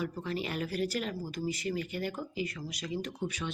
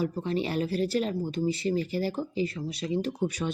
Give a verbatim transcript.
অল্পখানি aloe vera gel আর মধু মিশিয়ে মেখে দেখো, এই সমস্যা কিন্তু খুব সহজ